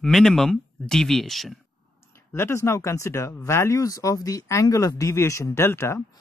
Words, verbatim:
minimum deviation. Let us now consider values of the angle of deviation delta